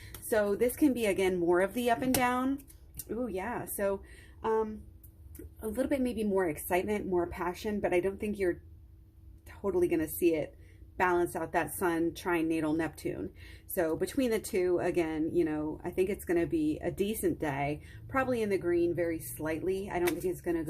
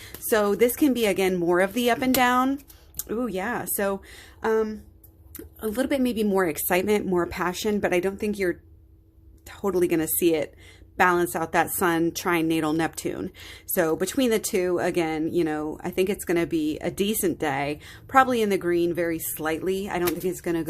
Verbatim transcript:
So this can be, again, more of the up and down. Ooh, yeah. So um, a little bit maybe more excitement, more passion, but I don't think you're totally going to see it balance out that Sun trine natal Neptune. So between the two, again, you know, I think it's going to be a decent day, probably in the green very slightly. I don't think it's going to